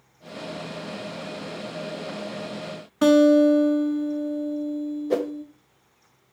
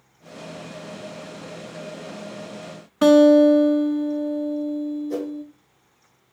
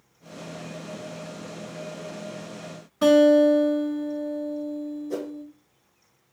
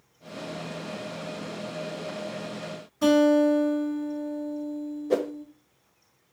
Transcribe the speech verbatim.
(no speech)